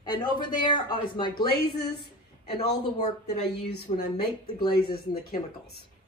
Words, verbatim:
And over there is my glazes and all the work that I use when I make the glazes and the chemicals.